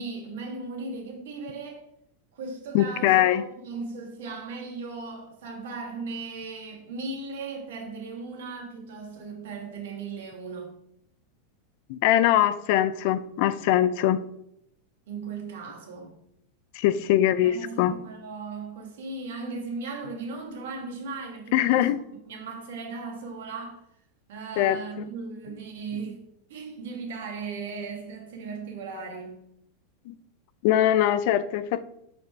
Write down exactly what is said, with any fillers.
Sì, meglio morire che vivere. In questo Ok. caso penso sia meglio salvarne mille e perdere una piuttosto che perderne mille e uno. Eh no, ha senso, ha senso. In quel caso. Sì, sì, Penso che capisco. farò così, anche se mi auguro di non trovarmici mai, perché tanto so che mi ammazzerei da sola, Certo. eh, di, di evitare situazioni particolari. No, no, no, certo, infatti.